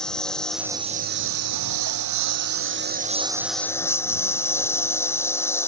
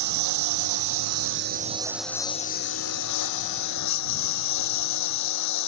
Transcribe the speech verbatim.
(no speech)